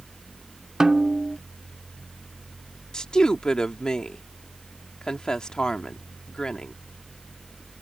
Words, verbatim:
Stupid of me, confessed Harmon, grinning.